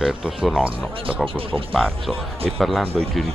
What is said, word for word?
certo suo nonno, da poco scomparso, e parlando ai genitori